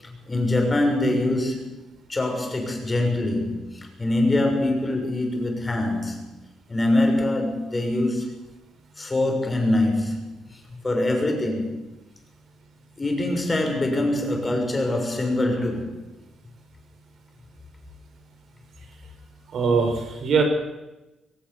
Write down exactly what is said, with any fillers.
In Japan, they use chopsticks gently. In India, people eat with hands. In America, they use fork and knife. For everything, eating style becomes a culture of symbol too. Uh, yeah,